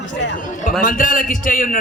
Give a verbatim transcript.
మంత్రాలకు ఇష్ట అయి ఉన్నాడు.